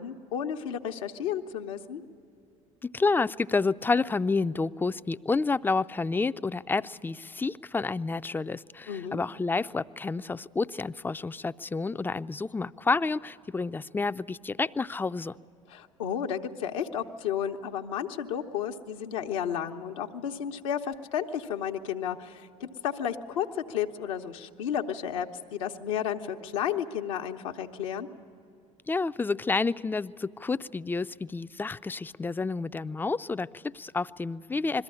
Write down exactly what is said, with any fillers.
ohne viel recherchieren zu müssen? Klar, es gibt also tolle Familiendokus wie Unser blauer Planet oder Apps wie Seek von einem Naturalist. Aber Mhm. auch Live-Webcams aus Ozeanforschungsstationen oder ein Besuch im Aquarium, die bringen das Meer wirklich direkt nach Hause. Oh, da gibt's ja echt Optionen, aber manche Dokus, die sind ja eher lang und auch ein bisschen schwer verständlich für meine Kinder. Gibt's da vielleicht kurze Clips oder so spielerische Apps, die das mehr dann für kleine Kinder einfach erklären? Ja, für so kleine Kinder sind so Kurzvideos wie die Sachgeschichten der Sendung mit der Maus oder Clips auf dem W W F